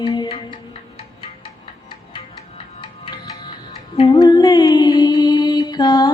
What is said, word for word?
உன்னை